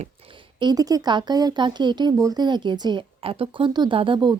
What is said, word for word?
এইদিকে কাকাই আর কাকি এটাই বলতে থাকে যে এতক্ষণ তো দাদা বৌদি